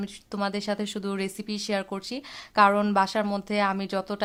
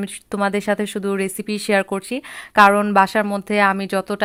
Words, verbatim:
তোমাদের সাথে শুধু রেসিপি শেয়ার করছি, কারণ বাসার মধ্যে আমি যতটা